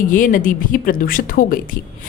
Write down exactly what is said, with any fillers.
ये नदी भी प्रदूषित हो गई थी।